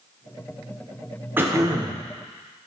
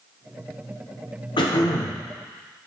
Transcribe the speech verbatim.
(no speech)